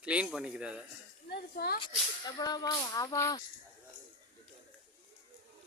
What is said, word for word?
Clean பண்ணிக்குது அதை.